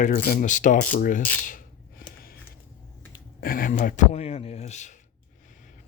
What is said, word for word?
Tighter than the stopper is. And then my plan is